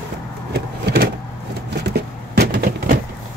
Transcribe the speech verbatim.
(no speech)